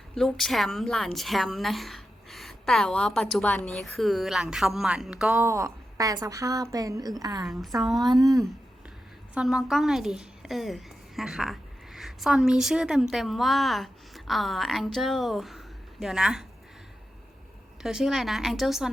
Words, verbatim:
ลูกแชมป์หลานแชมป์นะแต่ว่าปัจจุบันนี้คือหลังทำหมันก็แปลสภาพเป็นอึ่งอ่างซอนซอนมองกล้องหน่อยดิเออนะคะซอนมีชื่อเต็มๆว่าเอ่อ Angel เดี๋ยวนะเธอชื่ออะไรนะ Angel ซอน